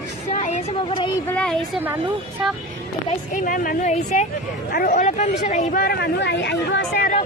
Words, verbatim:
এই চাব পাৰে এইফালে আহিছে মানুহ চাওক গাইছ এই মানুহ আহিছে আৰু অলপমান পিছত আহিব আৰু মানুহ আহি আহিব আছে আৰু